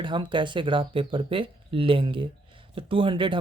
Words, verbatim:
हम कैसे graph paper पे लेंगे। तो टू हंड्रेड